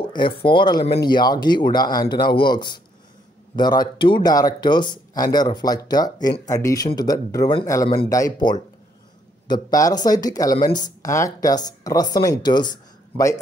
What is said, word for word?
A four-element Yagi-Uda antenna works. There are two directors and a reflector in addition to the driven element dipole. The parasitic elements act as resonators by